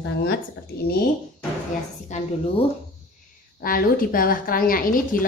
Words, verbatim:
banget seperti ini. Saya sisihkan dulu. Lalu di bawah kerannya ini di